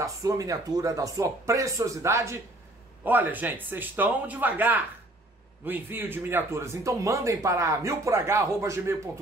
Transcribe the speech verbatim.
da sua miniatura, da sua preciosidade. Olha, gente, vocês estão devagar no envio de miniaturas, então mandem para mil por h arroba gmail ponto com.